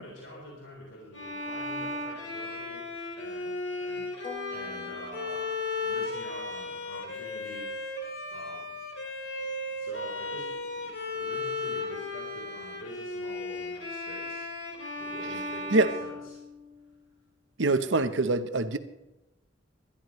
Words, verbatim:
A challenging time because of the economy got affected already and and and, uh, missing out on an opportunity, um, so I just I'm interested in your perspective on business models in that space. What do you think Yeah. makes sense? You know, it's funny 'cause I I di